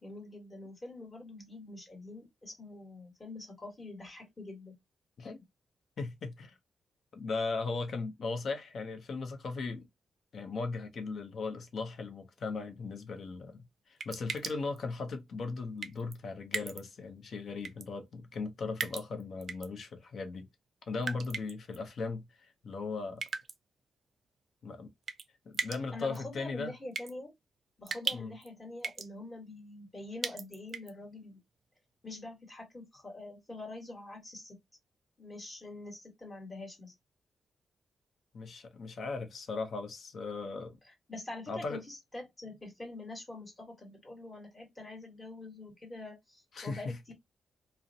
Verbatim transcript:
جميل جدا. وفيلم برضو جديد مش قديم، اسمه فيلم ثقافي بيضحكني جدا. ده هو كان هو صحيح يعني الفيلم ثقافي، يعني موجه أكيد اللي هو الإصلاح المجتمعي بالنسبة لل بس الفكرة إن هو كان حاطط برضو الدور بتاع الرجالة، بس يعني شيء غريب إن هو كان الطرف الآخر ما ملوش في الحاجات دي. ودايما برضو بي في الأفلام اللي هو ما- دايما انا الطرف باخدها التاني من ده. ناحية تانية باخدها من مم. ناحية تانية ان هم بيبينوا قد ايه ان الراجل مش بيعرف يتحكم في خ... في غرايزه على عكس الست. مش ان الست ما عندهاش مثلا. مش مش عارف الصراحة، بس آه، بس على فكرة كان في أعتقد ستات في الفيلم، نشوى مصطفى كانت بتقول له انا تعبت انا عايزة اتجوز وكده، هو بقالي كتير.